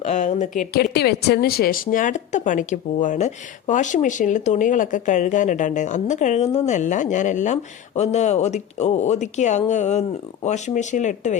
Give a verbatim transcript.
ഒന്ന് കെട്ടി വെച്ചതിന് ശേഷം ഞാൻ അടുത്ത പണിക്ക് പോവാണ്. വാഷിംഗ് മെഷീനിൽ തുണികളൊക്കെ കഴുകാനിടണ്ടേ, അന്ന് കഴുകുന്നതല്ല, ഞാനെല്ലാം ഒന്ന് ഒതുക്കി ഒതുക്കി അങ്ങ് വാഷിംഗ് മെഷീനിൽ ഇട്ട്